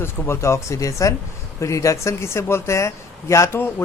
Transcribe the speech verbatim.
उसको बोलते हैं ऑक्सीडेशन। रिडक्शन किसे बोलते हैं, या तो